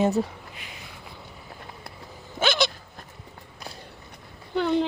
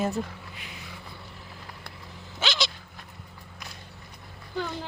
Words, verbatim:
Mama.